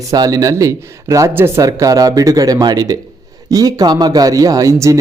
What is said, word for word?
ಸಾಲಿನಲ್ಲಿ ರಾಜ್ಯ ಸರ್ಕಾರ ಬಿಡುಗಡೆ ಮಾಡಿದೆ. ಈ ಕಾಮಗಾರಿಯ ಇಂಜಿನಿಯರ್